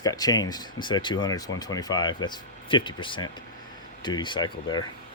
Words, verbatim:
got changed. Instead of two hundred, it's one twenty-five. That's fifty percent duty cycle there.